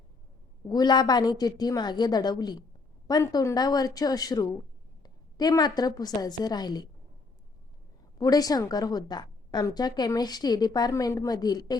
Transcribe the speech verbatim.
गुलाबाने चिठ्ठी मागे दडवली, पण तोंडावरचे अश्रू ते मात्र पुसायचे राहिले. पुढे शंकर होता. आमच्या केमिस्ट्री डिपार्टमेंटमधील एक